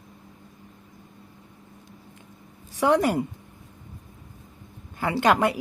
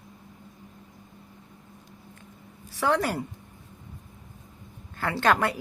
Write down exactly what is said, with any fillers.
โซ่หนึ่งหันกลับมา